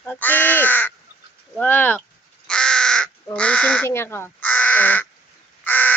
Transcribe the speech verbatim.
Paki. Wak. Oh, may sing-sing ako. Oh.